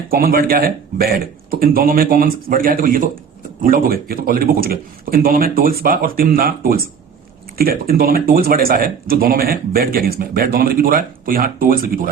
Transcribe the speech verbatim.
Common word क्या है? Bad. तो इन दोनों में कॉमन वर्ड क्या है? देखो ये तो रूल आउट हो गए, ये तो ऑलरेडी बुक हो चुके। तो इन दोनों में टोल्स बा और टिम ना टोल्स, ठीक है। तो इन दोनों में टोल्स वर्ड ऐसा है जो दोनों में है बैड के अगेंस्ट में, बैड दोनों में रिपीट हो रहा है, तो यहाँ टोल्स रिपीट हो रहा है।